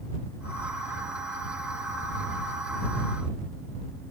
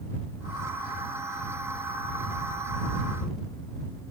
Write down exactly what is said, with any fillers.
(no speech)